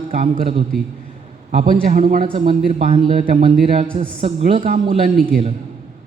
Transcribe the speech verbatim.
काम करत होती. आपण जे हनुमानाचं मंदिर बांधलं त्या मंदिराचं सगळं काम मुलांनी केलं.